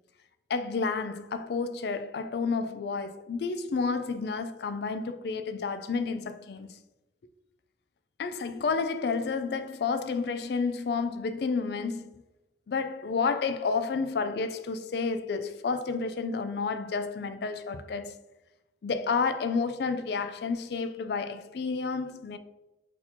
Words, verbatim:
A glance, a posture, a tone of voice, these small signals combine to create a judgment in seconds. And psychology tells us that first impressions forms within moments, but what it often forgets to say is this: first impressions are not just mental shortcuts. They are emotional reactions shaped by experience,